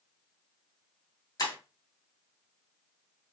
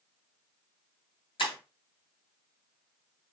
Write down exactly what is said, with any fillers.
(no speech)